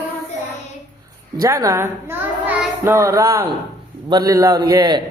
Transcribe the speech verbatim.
No, sir. Jana? No, sir. No, wrong. Barli lawan ge.